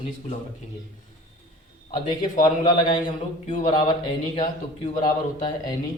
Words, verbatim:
उन्नीस कूलम रखेंगे। अब देखिए फॉर्मूला लगाएंगे हम लोग, Q बराबर एन ई का, तो Q बराबर होता है एन ई